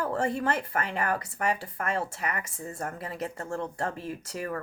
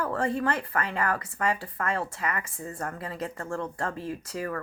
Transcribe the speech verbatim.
Well, he might find out, because if I have to file taxes, I'm going to get the little W two or